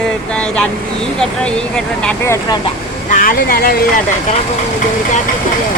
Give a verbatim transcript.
ഈ കെട്ടോ ഈ കെട്ടോ രണ്ട് കെട്ടോ നാല് നില വീടാണ് എത്ര ജോലിക്കാരനറിയാമോ